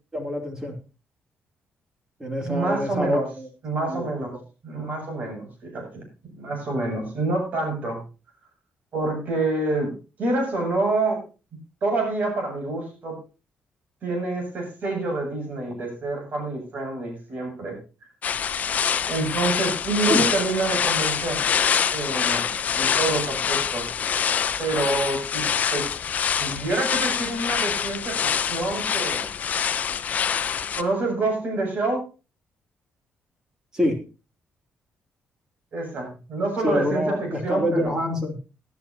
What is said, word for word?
llamó la atención. En esa, más, en esa o menos, más o menos, más o menos, fíjate, más o menos, no tanto, porque quieras o no, todavía para mi gusto, tiene ese sello de Disney de ser family friendly siempre. Entonces, sí, no me termina de convencer eh, en todos los aspectos, pero si, si tuviera que decir una de ciencia ficción que... ¿Conoces Ghost in the Shell? Sí. Esa. No solo sí, de ciencia ficción, pero...